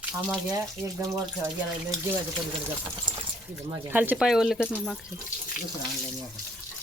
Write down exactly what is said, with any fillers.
आम्हाला घ्या एकदम वर ठेवा जेवायला जेवायचं कधी करत खालचे पाय ओले करत ना मागचे दुसरं आणलं मी आता